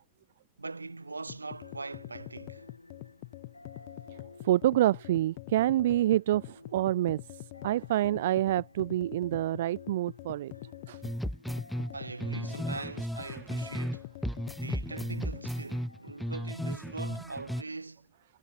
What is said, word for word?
But it was not quite my thing. Photography can be hit off or miss. I find I have to be in the right mood for it. I agree. Sometimes I appreciate the technical skill, but it's not always